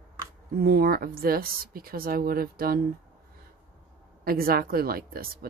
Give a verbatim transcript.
more of this because I would have done exactly like this, but